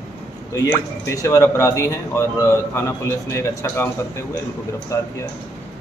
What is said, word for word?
तो ये पेशेवर अपराधी हैं और थाना पुलिस ने एक अच्छा काम करते हुए इनको गिरफ्तार किया है।